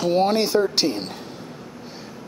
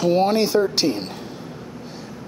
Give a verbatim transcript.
twenty thirteen.